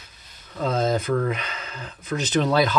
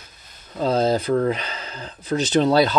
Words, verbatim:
uh, for for just doing light